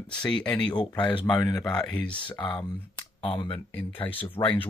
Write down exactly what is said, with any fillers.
see any orc players moaning about his um, armament in case of ranged